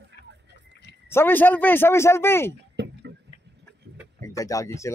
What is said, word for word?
Sabi selfie, sabi selfie. Nagja-jogging sila.